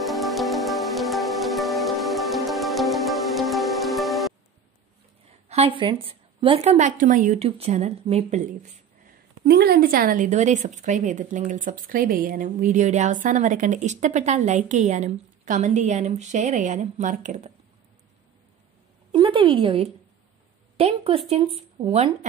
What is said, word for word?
Hi friends, welcome back to my YouTube channel Maple Leaves. നിങ്ങൾ എൻ്റെ channel ഇതുവരെ subscribe ചെയ്തിട്ടില്ലെങ്കിൽ സബ്സ്ക്രൈബ് ചെയ്യാനും വീഡിയോയുടെ അവസാനം വരെ കണ്ട് ഇഷ്ടപ്പെട്ടാൽ ലൈക്ക് ചെയ്യാനും കമന്റ് ചെയ്യാനും ഷെയർ ചെയ്യാനും മറക്കരുത്. ഇന്നത്തെ വീഡിയോയിൽ ten questions one